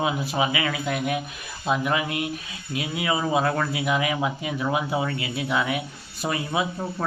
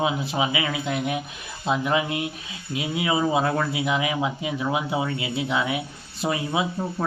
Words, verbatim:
ಒಂದು ಸ್ಪರ್ಧೆ ನಡೀತಾ ಇದೆ. ಅದರಲ್ಲಿ ಗೆದ್ದಿರೋರು ಹೊರಗುಳಿದಿದ್ದಾರೆ ಮತ್ತು ಧ್ರುವಂತ್ ಅವರು ಗೆದ್ದಿದ್ದಾರೆ. ಸೊ ಇವತ್ತು ಕೂಡ